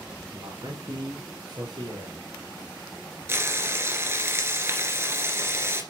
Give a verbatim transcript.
Aperti sosial.